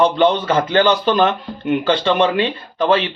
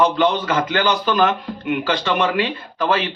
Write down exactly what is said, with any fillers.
हा ब्लाऊज घातलेला असतो ना कस्टमरनी, तेव्हा